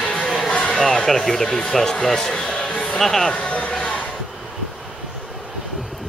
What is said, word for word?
Oh, I've got to give it a big plus plus. And I have.